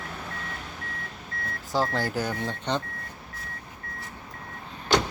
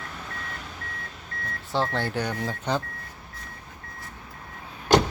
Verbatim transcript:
ซอกในเดิมนะครับ